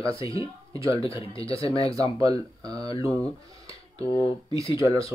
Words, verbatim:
जगह से ही ज्वेलरी खरीदते हैं। जैसे मैं एग्जांपल लूँ तो पीसी ज्वेलर्स